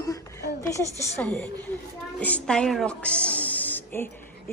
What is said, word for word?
This is the, the Styrox.